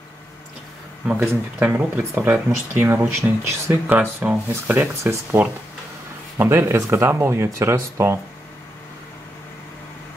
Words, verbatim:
Магазин FitTime точка ру представляет мужские наручные часы Casio из коллекции Sport, модель эс джи дабл ю сто.